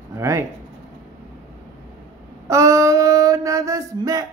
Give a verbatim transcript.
All right. Oh, another smack.